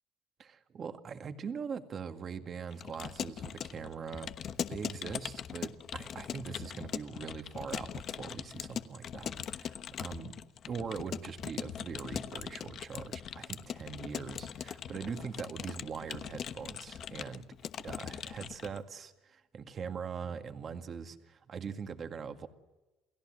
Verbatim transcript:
Well, I I do know that the Ray-Bans glasses with the camera, they exist, but I I think this is gonna be really far out before we see something like that. Um, or it would just be a very, very short charge. I think ten years. But I do think that with these wired headphones and uh, headsets and camera and lenses, I do think that they're gonna evolve